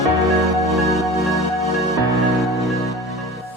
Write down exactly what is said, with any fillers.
(no speech)